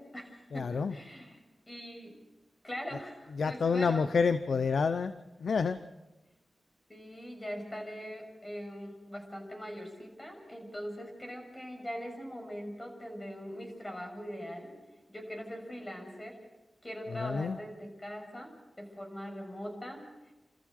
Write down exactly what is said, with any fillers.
Claro. Y claro, Ya, ya toda una espero. mujer empoderada. Sí, ya estaré eh, bastante mayorcita, entonces creo que ya en ese momento tendré un- mis trabajos ideal. Yo quiero ser freelancer, quiero Órale. trabajar desde casa de forma remota